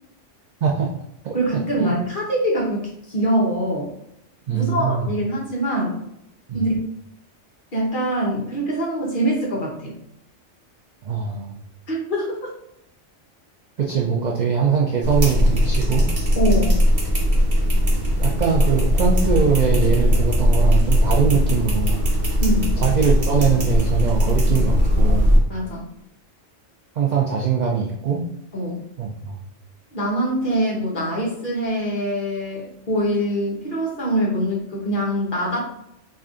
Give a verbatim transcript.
그리고 가끔 난 카디비가 그렇게 귀여워. 무서워서 음, 아니긴 하지만, 근데 음, 약간 그렇게 사는 거 재밌을 것 같아. 아, 그치. 뭔가 되게 항상 개성이 있으시고, 어, 약간 그 프랑스의 예를 들었던 거랑 좀 다른 느낌으로 응, 자기를 떠내는데 전혀 거리낌이 없고, 맞아. 항상 자신감이 있고, 어. 어, 어, 남한테 뭐 나이스해 보일 필요성을 못 느끼고 그냥 나답